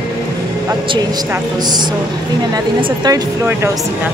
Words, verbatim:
Pag-change tapos. So, tingnan natin. Nasa third floor daw sila.